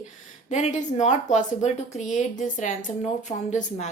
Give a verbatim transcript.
then it is not possible to create this ransom note from this MAC.